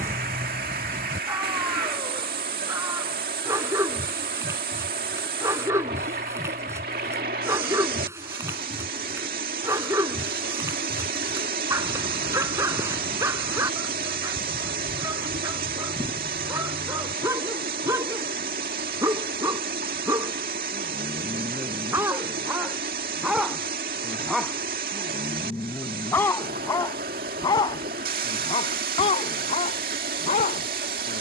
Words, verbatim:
Oh!